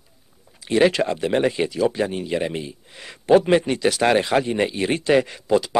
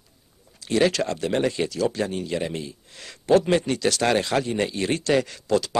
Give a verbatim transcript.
I reče Abdemeleh Etiopljanin Jeremiji: podmetnite stare haljine i rite pod